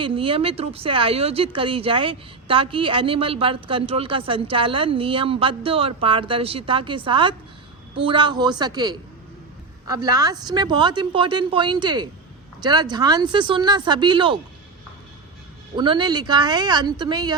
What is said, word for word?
नियमित रूप से आयोजित करी जाए ताकि एनिमल बर्थ कंट्रोल का संचालन नियमबद्ध और पारदर्शिता के साथ पूरा हो सके। अब लास्ट में बहुत इंपॉर्टेंट पॉइंट है, जरा ध्यान से सुनना सभी लोग। उन्होंने लिखा है अंत में यह